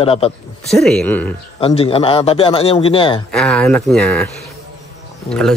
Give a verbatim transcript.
Dapat sering anjing anak, tapi anaknya mungkin ya ah, anaknya hmm. Kalau